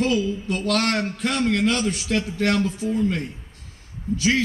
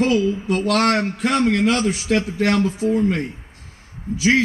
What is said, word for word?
But while I am coming, another steppeth down before me. Jesus